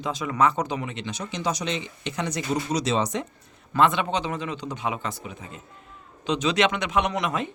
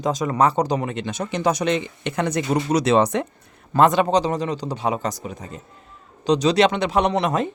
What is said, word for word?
তো আসলে মাকড় দমন কীটনাশক, কিন্তু আসলে এখানে যে গ্রুপগুলো দেওয়া আছে মাজরা পোকা দমনের জন্য অত্যন্ত ভালো কাজ করে থাকে। তো যদি আপনাদের ভালো মনে হয়